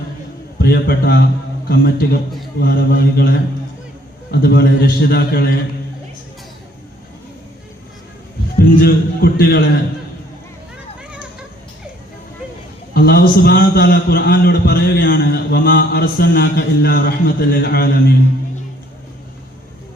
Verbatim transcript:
പ്രിയപ്പെട്ട കമ്മിറ്റി ഭാരവാഹികളെ, അതുപോലെ രക്ഷിതാക്കളെ, പിഞ്ചു കുട്ടികളെ, അല്ലാഹു സുബ്ഹാനഹു വ തആല ഖുർആനിലൂടെ പറയുകയാണ്, വമാ അർസൽനാക ഇല്ലാ റഹ്മത്തൽ ലിൽ ആലമീൻ.